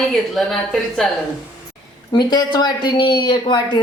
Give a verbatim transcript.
घेतलं ना तरी चालेल. मी तेच वाटीनी एक वाटी